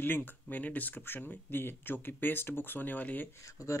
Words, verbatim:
Link मैंने description में दी है, जो कि बेस्ट बुक्स होने वाली है। अगर